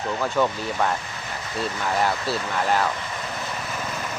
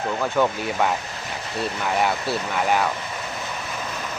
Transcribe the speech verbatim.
สูงก็โชคดีไปขึ้นมาแล้วขึ้นมาแล้ว